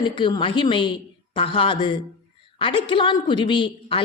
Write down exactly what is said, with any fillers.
மகிமை தகாது. அடைக்கலான் குருவி